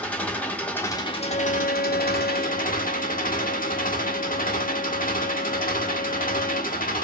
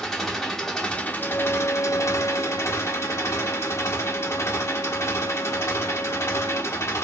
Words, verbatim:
(no speech)